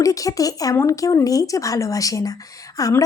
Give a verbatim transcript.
পুরি খেতে এমন কেউ নেই যে ভালোবাসে না। আমরা